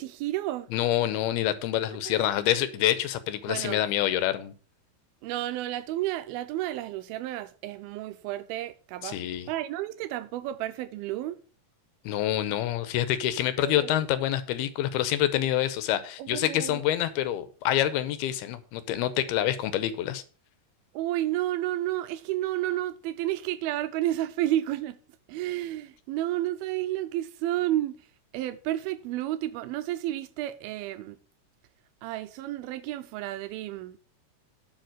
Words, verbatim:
Chihiro. No, no, ni la tumba de las luciérnagas. De, eso- de hecho, esa película sí me Bueno, da miedo llorar. no, no, la tumba, la tumba de las luciérnagas es muy fuerte, capaz. Sí. Ay, ¿no viste tampoco Perfect Blue? No, no, fíjate que es que me he perdido tantas buenas películas, pero siempre he tenido eso. O sea, yo sé que son buenas, pero hay algo en mí que dice, no, no te, no te claves con películas. Uy, no, no, no, es que no, no, no, te tenés que clavar con esas películas. No, no sabéis lo que son. Eh, Perfect Blue, tipo, no sé si viste... eh, ay, son Requiem for a Dream.